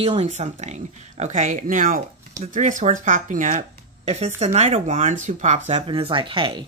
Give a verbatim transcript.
feeling something. Okay, now the Three of Swords popping up. If it's the Knight of Wands who pops up and is like, hey,